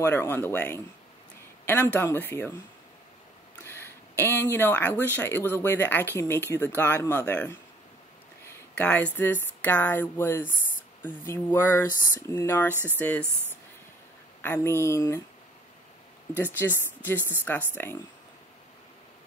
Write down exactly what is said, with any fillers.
water on the way. And I'm done with you. And, you know, I wish I, it was a way that I can make you the godmother. Guys, this guy was the worst narcissist. I mean, just, just, just disgusting.